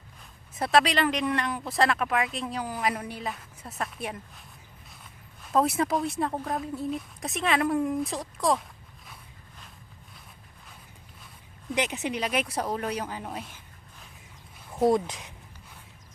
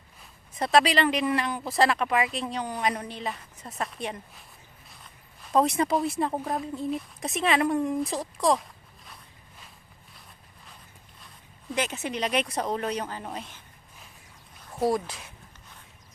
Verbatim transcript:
Sa tabi lang din ng kung saan nakaparking yung ano nila, sasakyan. Pawis na pawis na ako, grabe yung init. Kasi nga namang suot ko. Hindi, kasi nilagay ko sa ulo yung ano eh, hood.